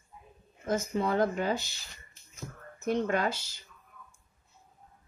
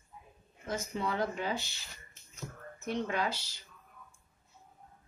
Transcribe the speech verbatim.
a smaller brush, thin brush,